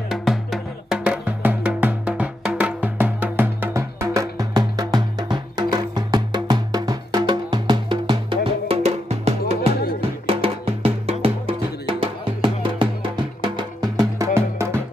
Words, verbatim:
(no speech)